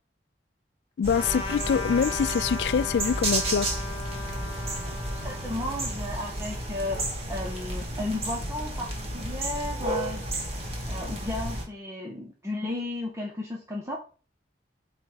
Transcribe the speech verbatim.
Ben, c'est plutôt, même si c'est sucré, c'est vu comme un plat. Ça se mange avec euh, euh, une boisson particulière euh, euh, ou bien c'est du lait ou quelque chose comme ça?